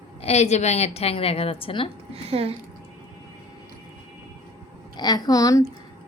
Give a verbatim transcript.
এই যে ব্যাঙের ঠ্যাং দেখা যাচ্ছে না? হ্যাঁ। এখন